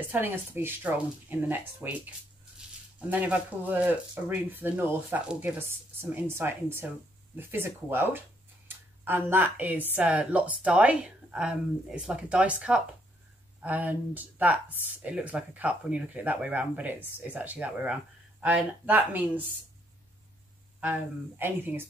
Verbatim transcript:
It's telling us to be strong in the next week. And then if I pull a, a rune for the north, that will give us some insight into the physical world. And that is uh, Lot's die. Um, it's like a dice cup. And that's, it looks like a cup when you look at it that way around, but it's, it's actually that way around. And that means um, anything is